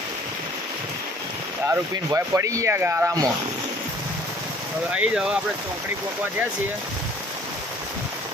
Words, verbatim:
દારૂ પીને ભય પડી ગયા કે આરામમાં. હવે આવી જાવ આપણે ચોકડી પહોંચવા જ્યાં છીએ